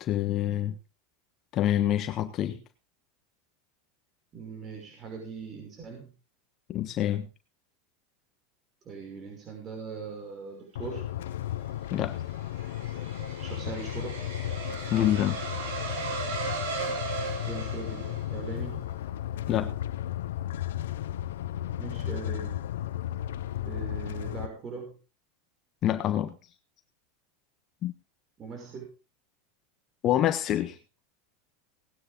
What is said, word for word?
آه، تمام ماشي حطيت. ماشي. الحاجة دي إنسان؟ إنسان. طيب الإنسان ده دكتور؟ لأ. شخصية مشهورة؟ جدا. شخصية مشهورة جدا. إعلامي؟ لأ. مش إعلامي. آه، لاعب كورة؟ لأ برضه. ممثل؟ ومثل.